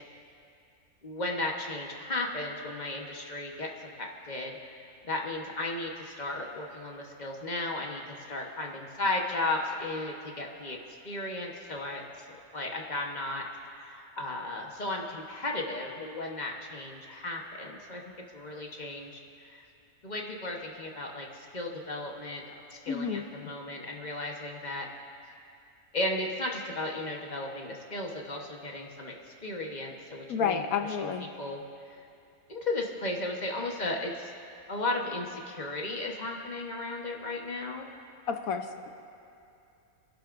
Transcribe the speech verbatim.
when that change happens, when my industry gets affected, that means I need to start working on the skills now. I need to start finding side jobs in, to get the experience. So I, it's like, like I'm not, uh, so I'm competitive when that change happens. So I think it's really changed the way people are thinking about like skill development, skilling at Mhm. the moment, and realizing that, and it's not just about, you know, developing the skills, it's also getting some experience. So it's Right, really pushing absolutely. people into this place. I would say almost a, it's a lot of insecurity is happening around it right now. Of course.